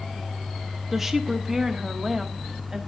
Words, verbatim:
The sheep repaired her lamp, and